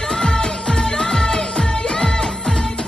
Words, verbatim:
(no speech)